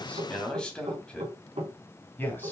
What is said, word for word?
And I stopped it. Yes.